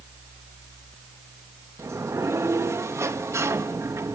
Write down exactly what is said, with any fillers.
(no speech)